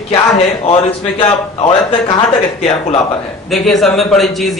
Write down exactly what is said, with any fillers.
क्या है और इसमें क्या औरत तक कहाँ तक इख्तियार खुला पर है? देखिए, सब में बड़ी चीज